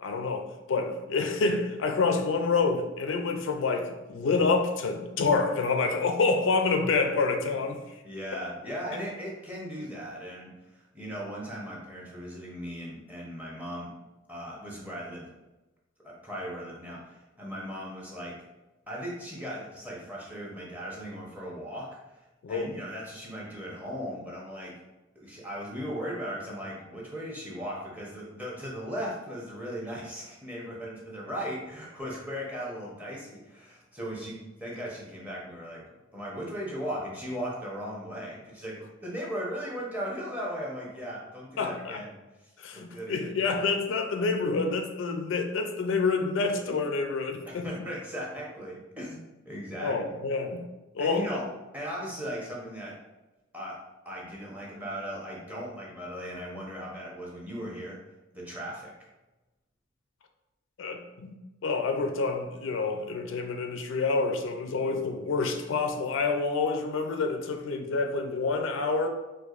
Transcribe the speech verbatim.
I don't know, but I crossed one road and it went from like lit up to dark, and I'm like, oh, I'm in a bad part of town. Yeah, yeah, and it, it can do that. And you know, one time my parents were visiting me, and and my mom uh, was where I lived uh, prior to where I live now, and my mom was like, I think she got just like frustrated with my dad or something, went for a walk, and you know that's what she might do at home. But I'm like, she, I was we were worried about her because I'm like, which way did she walk? Because the, the to the left was the really nice neighborhood, to the right was where it got a little dicey. So when she, thank God she came back, we were like, I'm like, which way did you walk? And she walked the wrong way. And she's like, the neighborhood really went downhill that way. I'm like, yeah, don't do that again. Don't do that again. Yeah, that's not the neighborhood. That's the that's the neighborhood next to our neighborhood. Exactly. Exactly. Oh, yeah. Oh. And you know, and obviously like something that uh, I didn't like about L A, I don't like about L A, and I wonder how bad it was when you were here, the traffic. Uh, Well, I worked on, you know, entertainment industry hours, so it was always the worst possible. I will always remember that it took me exactly one hour